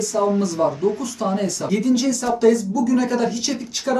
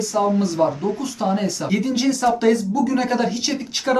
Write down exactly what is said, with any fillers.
hesabımız var. dokuz tane hesap. yedinci hesaptayız. Bugüne kadar hiç epik çıkaramadık.